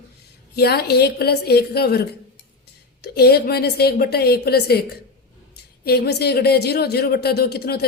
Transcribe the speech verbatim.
या एक प्लस एक का वर्ग, तो एक माइनस एक बट्टा एक प्लस एक, एक में से एक घटाया जीरो, जीरो बट्टा दो कितना होता है